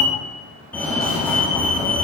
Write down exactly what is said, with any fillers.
(no speech)